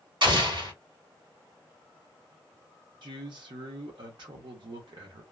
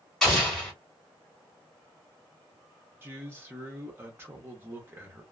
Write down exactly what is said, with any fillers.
Jew threw a troubled look at her.